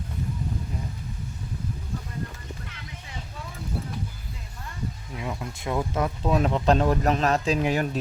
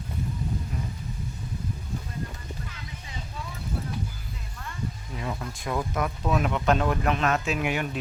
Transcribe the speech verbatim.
Yun, shout out po, napapanood lang natin ngayon